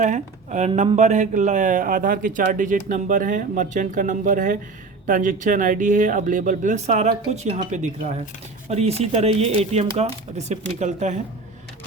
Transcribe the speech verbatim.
है, नंबर है, आधार के चार डिजिट नंबर है, मर्चेंट का नंबर है, ट्रांजेक्शन आईडी है, अवेलेबल बैलेंस, सारा कुछ यहाँ पे दिख रहा है। और इसी तरह ये एटीएम का रिसिप्ट निकलता है।